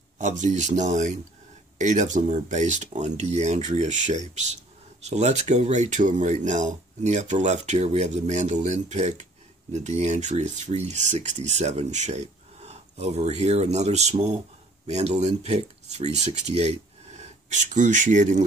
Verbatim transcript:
Of these nine, eight of them are based on DeAndrea shapes. So let's go right to them right now. In the upper left here, we have the mandolin pick in the DeAndrea three sixty-seven shape. Over here, another small mandolin pick, three sixty-eight. Excruciatingly